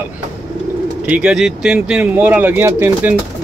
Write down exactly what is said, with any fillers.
ठीक है जी, तीन तीन मोहर लगियां, तीन तीन